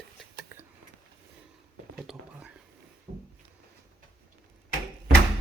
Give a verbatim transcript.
Тик-тик-тик. Потопали.